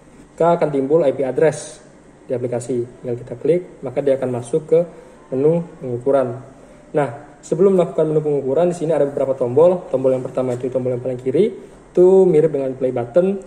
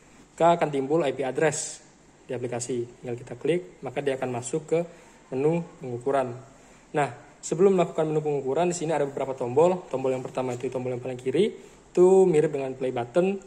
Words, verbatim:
maka akan timbul I P address di aplikasi. Tinggal kita klik, maka dia akan masuk ke menu pengukuran. Nah, sebelum melakukan menu pengukuran, di sini ada beberapa tombol. Tombol yang pertama itu tombol yang paling kiri, itu mirip dengan play button.